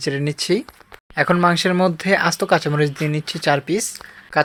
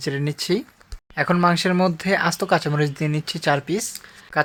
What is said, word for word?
ছেড়ে নিচ্ছি। এখন মাংসের মধ্যে আস্ত কাঁচামরিচ দিয়ে নিচ্ছি চার পিস।